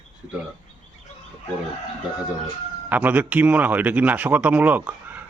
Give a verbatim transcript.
সেটা পরে দেখা যাবে। আপনাদের কি মনে হয় এটা কি নাশকতামূলক